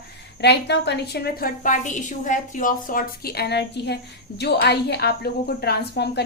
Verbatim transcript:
right now connection में third party issue है, three of swords की एनर्जी है जो आई है आप लोगों को ट्रांसफॉर्म करने